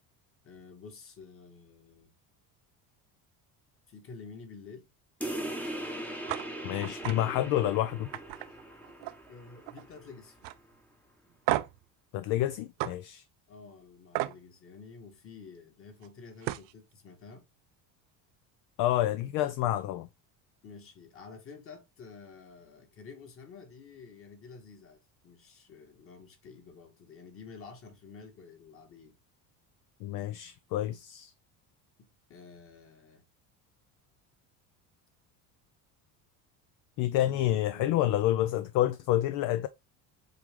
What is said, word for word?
آه بص، آه في كلميني بالليل. ماشي، دي مع حد ولا لوحده؟ آه دي بتاعت ليجاسي. بتاعت ليجاسي، ماشي. اه مع ليجاسي يعني. وفي اللي هي فواتير يا تامر حسين، سمعتها؟ اه يعني كده اسمعها طبعا. ماشي. على فين بتاعت آه كريم أسامة دي، يعني دي لذيذة عادي، مش اللي هو مش كئيبة بقى وتض- يعني دي من العشرة في المية الكوي- العاديين. ماشي كويس. آه في تاني حلو ولا دول بس؟ انت قلت فواتير العتاب.